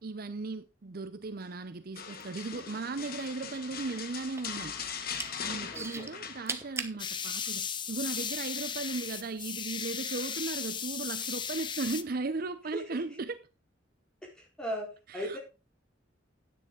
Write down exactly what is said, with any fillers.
ఇవన్నీ దొరుకుతాయి మా నాన్నకి తీసుకొస్తాడు. ఇదిగో మా నాన్న దగ్గర ఐదు రూపాయలు కూడా నిజంగానే ఉన్నాయి. వీళ్ళు దాచారనమాట పాతది. ఇగో నా దగ్గర ఐదు రూపాయలు ఉంది కదా, ఇది వీళ్ళేదో చదువుతున్నారు కదా, చూడు లక్ష రూపాయలు ఇస్తాడంటే ఐదు రూపాయలు కంటే